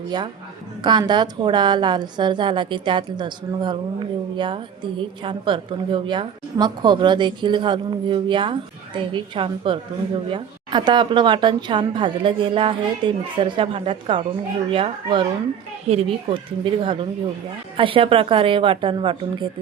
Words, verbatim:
घेऊया। कांदा थोडा लालसर झाला की त्यात लसूण घालून घेऊया, तेही छान परतून घेऊया। मग खोबरं देखील घालून घेऊया, तेही छान परतून घेऊया। आता आपलं वाटण छान भाजलं गेलं आहे, ते मिक्सरच्या भांड्यात काढून घेऊया। वरून हिरवी कोथिंबीर घालून घेऊया। अशा प्रकारे वाटण वाटून घेतले